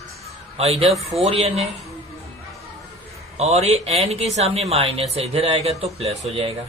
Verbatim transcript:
और इधर four N है और ये एन के सामने माइनस है, इधर आएगा तो प्लस हो जाएगा।